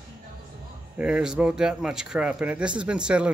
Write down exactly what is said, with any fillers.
There's about that much crap in it. This has been settling